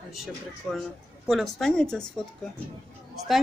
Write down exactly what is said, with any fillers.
Ще прикольно. Поля, встань, я тебя сфоткаю. Встань.